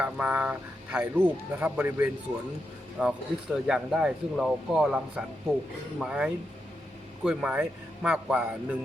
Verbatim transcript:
มาถ่ายรูปนะครับบริเวณสวนของมิสเตอร์ยังได้ซึ่งเราก็รังสรรค์ปลูกไม้กล้วยไม้มากกว่าหนึ่ง